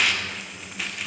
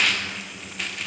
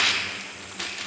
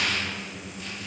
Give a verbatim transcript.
(no speech)